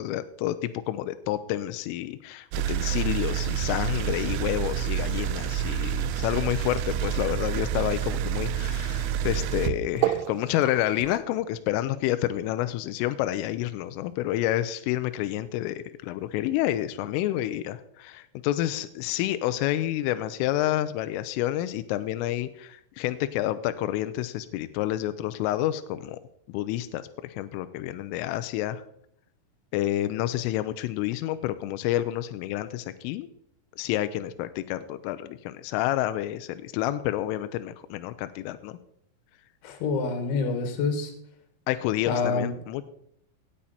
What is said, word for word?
O sea, todo tipo como de tótems y utensilios y sangre y huevos y gallinas y es algo muy fuerte, pues la verdad yo estaba ahí como que muy, este, con mucha adrenalina, como que esperando que ella terminara su sesión para ya irnos, ¿no? Pero ella es firme creyente de la brujería y de su amigo y ya. Entonces sí, o sea, hay demasiadas variaciones y también hay gente que adopta corrientes espirituales de otros lados, como budistas, por ejemplo, que vienen de Asia. Eh, no sé si haya mucho hinduismo, pero como si hay algunos inmigrantes aquí, sí hay quienes practican todas las religiones árabes, el islam, pero obviamente en mejor- menor cantidad, ¿no? Puh, amigo, eso es... Hay judíos también, ah, mu-